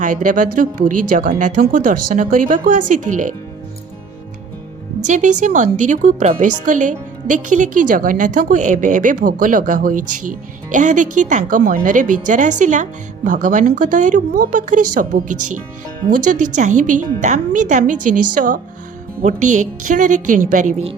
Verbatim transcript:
ହାଇଦ୍ରାବାଦରୁ ପୁରୀ ଜଗନ୍ନାଥଙ୍କୁ ଦର୍ଶନ କରିବାକୁ ଆସିଥିଲେ। ଯେବେ ସେ ମନ୍ଦିରକୁ ପ୍ରବେଶ କଲେ ଦେଖିଲେ କି ଜଗନ୍ନାଥଙ୍କୁ ଏବେ ଏବେ ଭୋଗ ଲଗା ହୋଇଛି। ଏହା ଦେଖି ତାଙ୍କ ମନରେ ବିଚାର ଆସିଲା, ଭଗବାନଙ୍କ ଦୟାରୁ ମୋ ପାଖରେ ସବୁ କିଛି, ମୁଁ ଯଦି ଚାହିଁବି ଦାମୀ ଦାମୀ ଜିନିଷ ଗୋଟିଏ କ୍ଷଣରେ କିଣିପାରିବି।